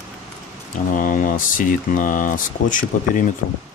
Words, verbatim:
Она у нас сидит на скотче по периметру.